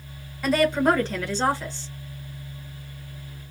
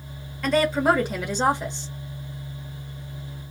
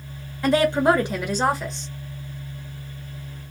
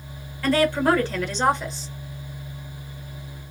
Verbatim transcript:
And they have promoted him at his office.